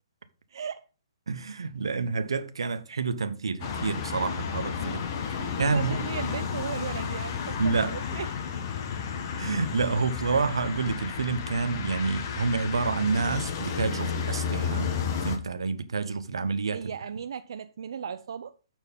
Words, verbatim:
لأنها جد كانت حلو تمثيل كثير بصراحة بهذا الفيلم. كان عشان هي البنت وهو الولد يعني مفكرة لا الاثنين. لا، هو بصراحة أقول لك الفيلم كان يعني هم عبارة عن ناس بتاجروا في الأسلحة، فهمت علي؟ بتاجروا في العمليات. هي أمينة كانت من العصابة.